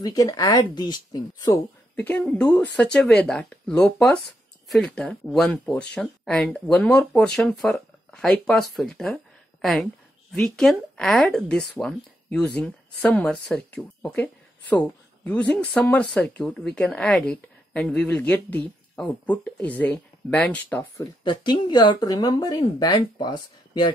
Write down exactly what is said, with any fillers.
we can add these things. So we can do such a way that low pass filter one portion and one more portion for high pass filter, and we can add this one using summer circuit. Okay, so using summer circuit we can add it and we will get the output is a band stop filter. The thing you have to remember in band pass, we are